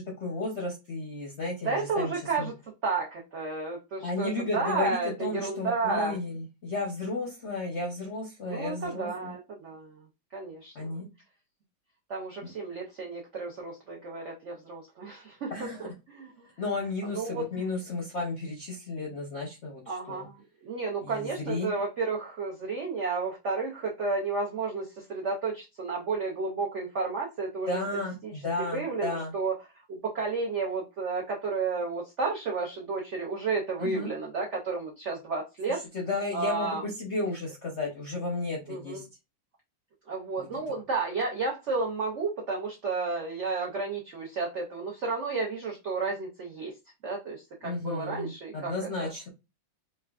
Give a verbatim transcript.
такой возраст, и, знаете, Да, они же это сами уже щас не кажется так. Это то, что Они это любят да, говорить о это том, что: ерунда. "Ой, я взрослая, я взрослая, Ну, я это да, взрослая". это да, конечно. Они Там уже в М. семь лет все некоторые взрослые говорят: "Я взрослый". Ну, а Ну минусы? Вот вот минусы мы с вами перечислили однозначно, вот что Ага. Не, ну, и конечно, это, зрень во-первых, э, зрение, а во-вторых, это невозможность сосредоточиться на более глубокой информации. Это уже Да, статистически да, выявлено, да. что у поколения, вот, э, которое вот старше вашей дочери, уже это Мгм. выявлено, да, которым вот щас двадцать лет. Слушайте, да, я могу А, по себе уже если сказать, уже во мне это Мгм. есть. А вот, Вот это ну вот. да, я я в целом могу, потому что я ограничиваюсь от этого, но всё равно я вижу, что разница есть, да, то есть как было Мгм. раньше и как это Однозначно.